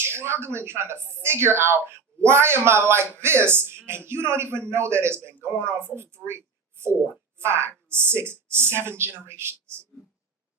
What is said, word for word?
struggling, trying to figure out, why am I like this? And you don't even know that it's been going on for three, four, five, six, seven generations.